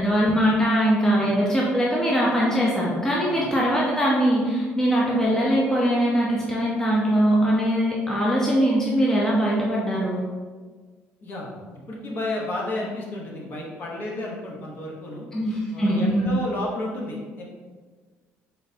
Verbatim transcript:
వాళ్ళ మాట ఇంకా ఎదురు చెప్పలేక మీరు ఆ పని చేశారు. కానీ మీరు తర్వాత దాన్ని నేను అటు వెళ్ళలేకపోయానే నాకిష్టమైన దాంట్లో అనే ఆలోచన నుంచి మీరెలా బయటపడ్డారు? ఇక ఇప్పటికి భయ బాధే అనిపిస్తుంటుంది. ఇంక బయట పడలేదే అనుకోండి కొంతవరకును. ఆహ్, ఎక్కడో లోపలుంటుంది.